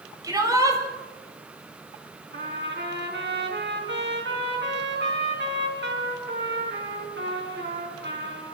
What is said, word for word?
Kiros!